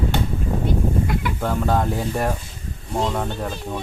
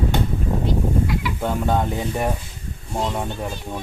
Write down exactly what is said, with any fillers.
ഇപ്പം നമ്മുടെ അളിയൻ്റെ മോളാണ് ഇത് ഇളക്കി